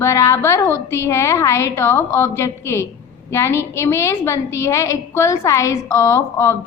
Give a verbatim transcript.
बराबर होती है हाइट ऑफ ऑब्जेक्ट के, यानी इमेज बनती है इक्वल साइज ऑफ ऑब्जेक्ट।